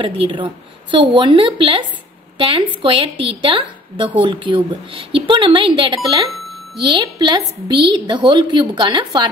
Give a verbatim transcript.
பிரதிடுறோம். So ஒன்று plus tan square theta the whole cube. இப்போ நம்ம இந்த இடத்துல a plus b the whole கியூபுக்கான formula